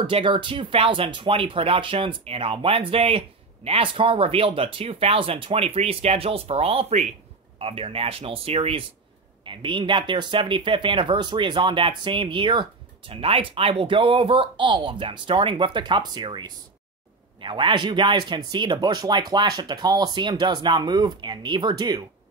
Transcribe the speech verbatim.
Digger two thousand twenty Productions, and on Wednesday, NASCAR revealed the two thousand twenty-three schedules for all three of their National Series. And being that their seventy-fifth anniversary is on that same year, tonight I will go over all of them, starting with the Cup Series. Now, as you guys can see, the Busch Light Clash at the Coliseum does not move, and neither do